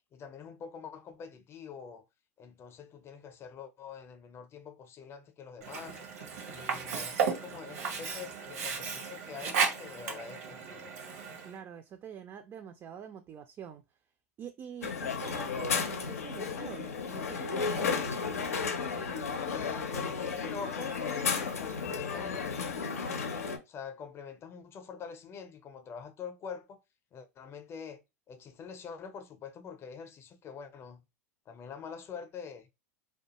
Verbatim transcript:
y también es un poco más competitivo, entonces tú tienes que hacerlo en el menor tiempo posible antes que los demás, y así como en esa especie de competencia que hay, que de verdad es difícil. Claro, eso te llena demasiado de motivación. Y, y este deporte, no sé si tú lo practicas, Sí, no, porque o sea, complementas mucho fortalecimiento y como trabajas todo el cuerpo, eh, realmente existen lesiones, por supuesto, porque hay ejercicios que, bueno, también la mala suerte.